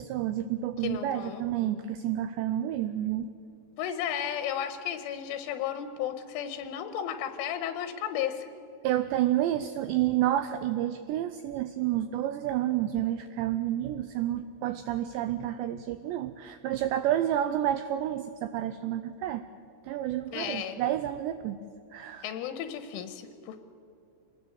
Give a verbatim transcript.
pessoas e com um pouco de inveja também, porque sem café eu não vivo, viu? Pois é, eu acho que é isso. A gente já chegou num ponto que se a gente não tomar café, dá dor de cabeça. Eu tenho isso e, nossa, e desde criancinha, assim, uns doze anos, minha mãe ficava, menino, você não pode estar viciado em café desse jeito, não. Quando eu tinha quatorze anos, o médico falou, você precisa parar de tomar café. Até hoje eu não parei, é... dez anos depois. É muito difícil,